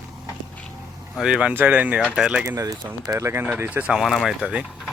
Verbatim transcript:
అది one side అయింది, టైర్ల కింద తీస్తాం. టైర్ల కింద తీస్తే సమానం అవుతుంది.